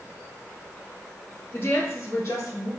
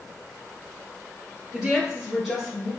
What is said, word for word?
The dances were just